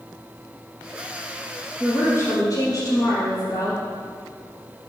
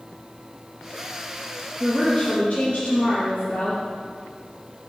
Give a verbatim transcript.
The route shall be changed tomorrow, Isabel.